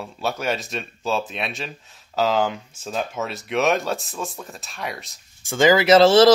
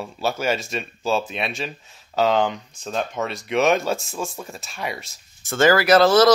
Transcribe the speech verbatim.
Luckily, I just didn't blow up the engine, um, so that part is good. Let's let's look at the tires. So there we got a little